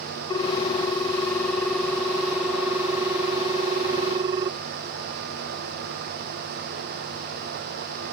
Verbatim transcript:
(no speech)